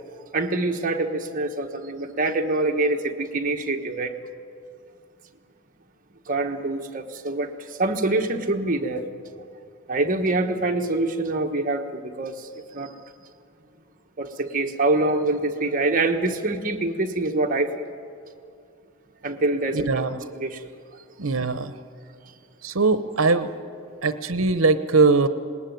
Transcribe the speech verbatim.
until you start a business or something. But that and all again is a big initiative, right? You can't do stuff. So, but some solution should be there. Either we have to find a solution or we have to, because if not, what's the case? How long will this be? And and this will keep increasing, is what I feel, until there's a Yeah, proper solution. yeah. So I actually like. Uh,